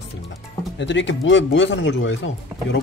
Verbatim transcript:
습니다. 애들이 이렇게 모여, 모여 사는 걸 좋아해서 여러